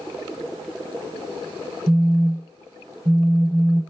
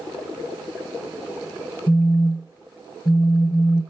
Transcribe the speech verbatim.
(no speech)